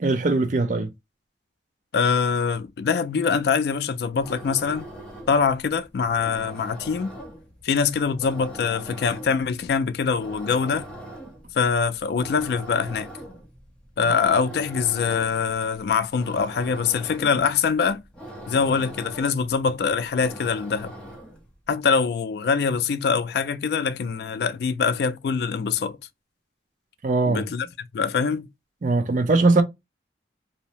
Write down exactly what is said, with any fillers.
ايه الحلو اللي فيها طيب؟ آه دهب دي بقى انت عايز يا باشا تظبط لك مثلا طالعة كده مع مع تيم. في ناس كده بتظبط آه، في كامب، تعمل كامب كده والجو ده. ف... ف... وتلفلف بقى هناك. آه، او تحجز آه، مع فندق او حاجة. بس الفكرة الاحسن بقى زي ما بقول لك كده، في ناس بتظبط رحلات كده للدهب، حتى لو غالية بسيطة او حاجة كده، لكن آه، لا دي بقى فيها كل الانبساط. اه. بتلفلف بقى، فاهم. اه، طب ما ينفعش مثلا